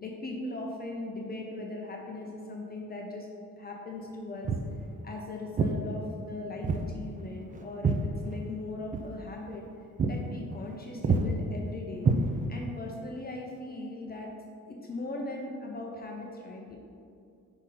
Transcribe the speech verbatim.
Like people often debate whether happiness is something that just happens to us as a result of the life achievement, or if it's like more of a habit that we consciously build every day. And personally, I feel that it's more than about habits, right?